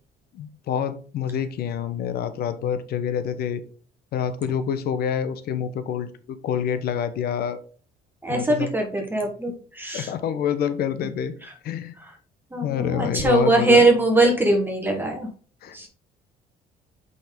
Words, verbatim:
बहुत मज़े किए हैं हमने, रात-रात भर जगे रहते थे। रात को जो कोई सो गया है उसके मुँह पे कोल्ट कोलगेट लगा दिया, ऐसा ऐसा भी सब। करते थे आप लोग? वो सब करते थे। अरे हाँ, भाई अच्छा बहुत हुआ हेयर मज़ा। रिमूवल क्रीम नहीं लगाया।